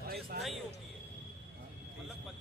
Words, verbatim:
नहीं होती है, मतलब